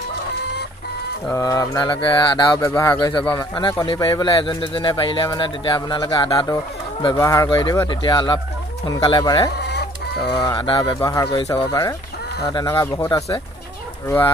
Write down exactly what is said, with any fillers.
আপোনালোকে আদাও ব্যৱহাৰ কৰি চাব মানে কণী পাৰিবলৈ এজন দুজনে পাৰিলে মানে তেতিয়া আপোনালোকে আদাটো ব্যৱহাৰ কৰি দিব তেতিয়া অলপ সোনকালে পাৰে তো আদা ব্যৱহাৰ কৰি চাব পাৰে তেনেকুৱা বহুত আছে ৰোৱা